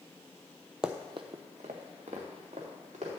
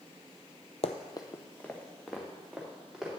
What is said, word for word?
(no speech)